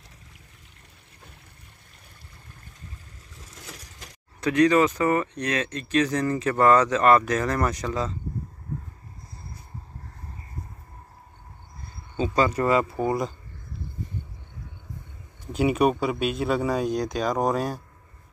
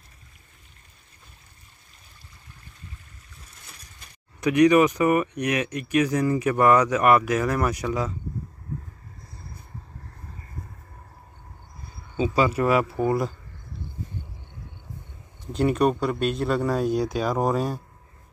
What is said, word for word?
तो जी दोस्तों, ये इक्कीस दिन के बाद आप देख लें माशाल्लाह ऊपर जो है फूल जिनके ऊपर बीज लगना है ये तैयार हो रहे हैं।